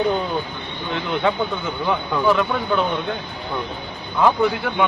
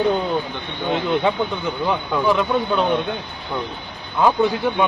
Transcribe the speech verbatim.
ಇದು sample ತಂದಿರೋದು reference ಮಾಡೋವ್ರಿಗೆ ಆ procedure